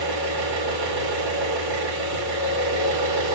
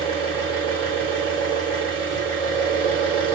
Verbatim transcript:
(no speech)